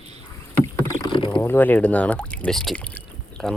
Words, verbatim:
നൂല് വല ഇടുന്നതാണ് ബെസ്റ്റ്. കാരണം